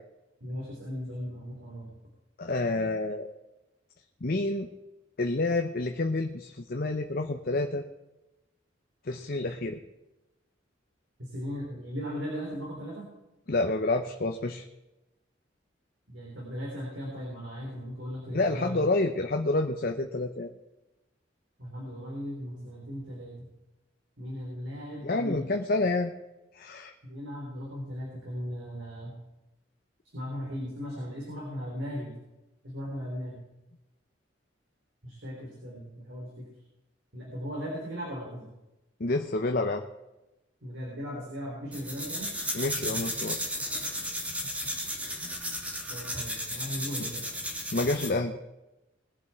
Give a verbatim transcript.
ماشي اسألني سؤال محمود عربي. آه مين اللاعب اللي كان بيلبس في الزمالك رقم ثلاثة في السنين الأخيرة؟ السنين اللي بيلعب النادي الاهلي رقم ثلاثة؟ لا ما بيلعبش خلاص مشي. يعني طب ده سنة كام طيب؟ ما انا عايز ممكن اقول لك لا لحد قريب، لحد قريب من سنتين ثلاثة يعني. لحد قريب من سنتين ثلاثة. مين اللاعب؟ يعني من كام سنة يعني. بيلعب برقم ثلاثة كان اسمه عبد الرحيم، استنى عشان اسمه راح من على دماغي. اسمه راح من على دماغي. مش فاكر، استنى بحاول افتكر. لا طب هو اللاعب ده بيلعب ولا اعتزل؟ لسه بيلعب يعني. بجد بيلعب بس بيلعب مش من زمان كده؟ مشي اه مشي ما جاش الأهلي.